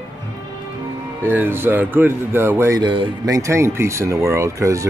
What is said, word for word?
is a good uh, way to maintain peace in the world, because